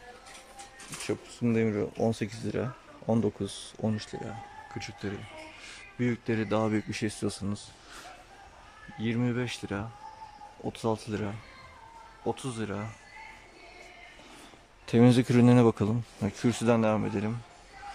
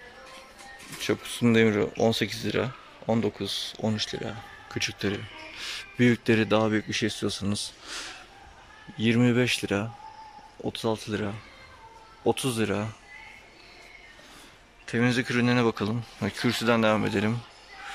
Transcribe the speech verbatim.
Çapus'un demiri on sekiz lira, on dokuz, on üç lira. Küçükleri. Büyükleri, daha büyük bir şey istiyorsanız yirmi beş lira, otuz altı lira, otuz lira. Temizlik ürünlerine bakalım. Kürsüden devam edelim.